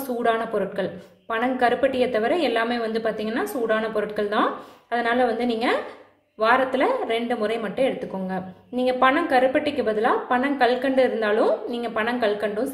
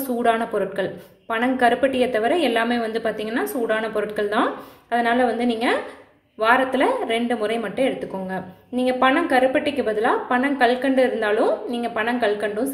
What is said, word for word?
சூடான பொருட்கள். பனங்கருப்பட்டியை தவிர எல்லாமே வந்து பார்த்திங்கன்னா சூடான பொருட்கள் தான். அதனால் வந்து நீங்கள் வாரத்தில் ரெண்டு முறை மட்டும் எடுத்துக்கோங்க. நீங்கள் பனங்கருப்பட்டிக்கு பதிலாக பனங்கல்கண்டு இருந்தாலும் நீங்கள் பனங்கல்கண்டும்